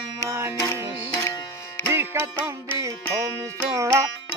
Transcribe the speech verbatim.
Ni ka tom bi thom sora